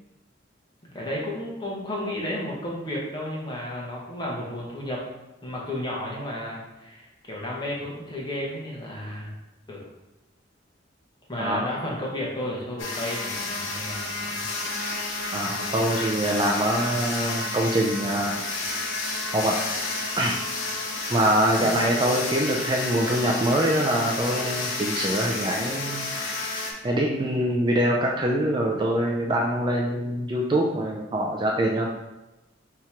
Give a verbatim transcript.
Cái đấy cũng tôi cũng không nghĩ đấy là một công việc đâu, nhưng mà nó cũng là một nguồn thu nhập, mặc dù nhỏ nhưng mà kiểu đam mê tôi cũng chơi game ấy, nên là ừ. Mà à. đã phần công việc tôi ở Sâu Tây. À, tôi thì làm ở công trình không ạ. Mà dạo này tôi kiếm được thêm nguồn thu nhập mới, đó là tôi chỉnh sửa hình ảnh, edit video các thứ, rồi tôi đăng lên YouTube rồi họ trả tiền cho.